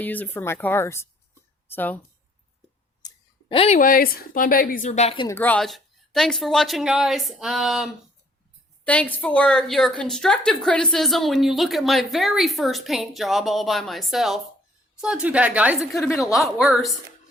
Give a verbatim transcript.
I use it for my cars. So, anyways, my babies are back in the garage. Thanks for watching, guys. Um, thanks for your constructive criticism when you look at my very first paint job all by myself. It's not too bad, guys. It could have been a lot worse.